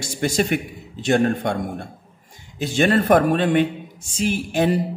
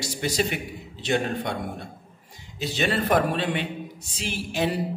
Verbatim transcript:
Specific journal formula. इस journal फार्मूले में सी एन